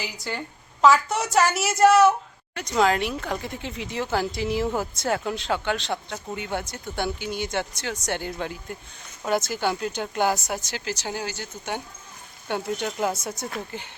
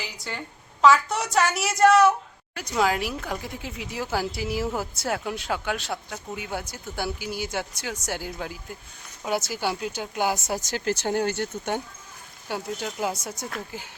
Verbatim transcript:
এই যে পার্থ চা নিয়ে যাও। গুড মর্নিং, কালকে থেকে ভিডিও কন্টিনিউ হচ্ছে। এখন সকাল সাতটা কুড়ি বাজে। তুতানকে নিয়ে যাচ্ছি ওর স্যারের বাড়িতে। ওর আজকে কম্পিউটার ক্লাস আছে, পেছনে ওই যে তুতান কম্পিউটার ক্লাস আছে, তোকে